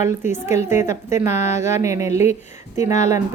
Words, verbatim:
వాళ్ళు తీసుకెళ్తే తప్పితే నాగా నేను వెళ్ళి తినాలని